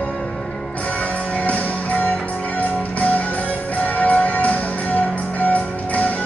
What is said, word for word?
(no speech)